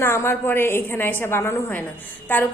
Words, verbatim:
না আমার পরে এইখানে এসে বানানো হয় না। তার